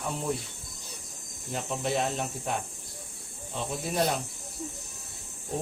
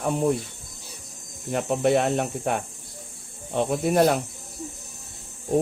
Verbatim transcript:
amoy. Pinapabayaan lang kita. O, kunti na lang.